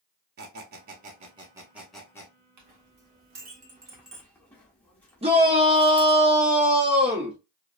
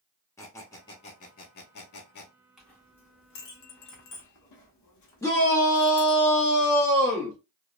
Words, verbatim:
Gol!